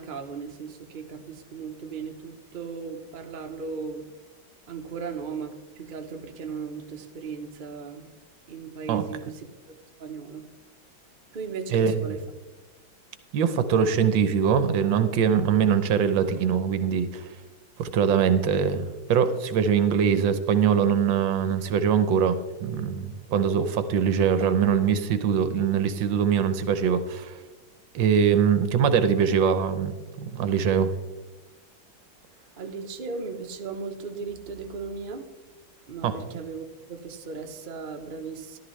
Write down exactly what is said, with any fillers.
cavo, nel senso che capisco molto bene tutto, parlarlo ancora no, ma più che altro perché non ho avuto esperienza in paesi Ok. in cui si parla spagnolo. Tu invece che scuola hai E fatto? io ho fatto lo scientifico e anche a me non c'era il latino, quindi fortunatamente, però si faceva inglese, spagnolo non, non si faceva ancora. mm, Quando so- ho fatto io il liceo, cioè almeno il mio istituto, nell'istituto mio non si faceva. E mm, che materia ti piaceva mm, al liceo? Al liceo mi piaceva molto diritto ed economia, ma perché Ah, avevo una professoressa bravissima